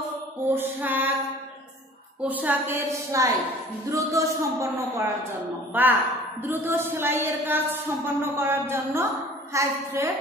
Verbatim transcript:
পোশাক পোশাকের সেলাই দ্রুত সম্পন্ন করার জন্য বা দ্রুত সেলাইয়ের কাজ সম্পন্ন করার জন্য ফাইভ থ্রেড